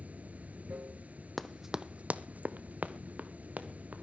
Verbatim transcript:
(no speech)